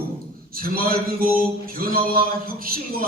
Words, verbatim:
새마을 금고 변화와 혁신과